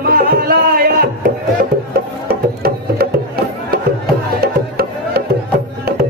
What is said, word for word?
मालाया